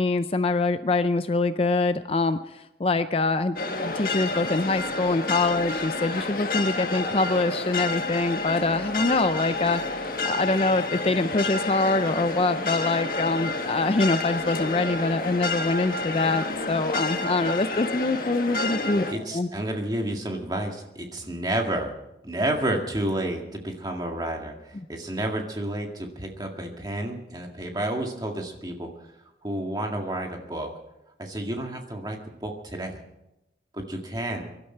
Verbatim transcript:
And my writing was really good. Um, like uh, teachers both in high school and college who said you should look into getting published and everything. But uh, I don't know, like uh, I don't know if they didn't push as hard or, or what. But like um, uh, you know, if I just wasn't ready, but I, I never went into that. So um, I don't know. That's, that's really cool you're gonna do It's it. I'm gonna give you some advice. It's never, never too late to become a writer. It's never too late to pick up a pen and a paper. I always told this to people who want to write a book. I say you don't have to write the book today, but you can